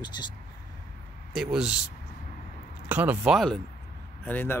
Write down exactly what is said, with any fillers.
It was just, it was kind of violent, and in that